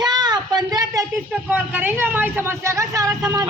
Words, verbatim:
पंद्रह तैतीस पे कॉल करेंगे, हमारी समस्या का सारा समाधान